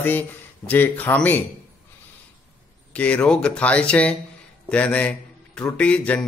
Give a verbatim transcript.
જે ખામી કે રોગ થાય છે તેને ત્રુટિજન્ય